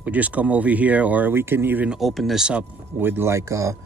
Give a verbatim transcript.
we just come over here, or we can even open this up with like a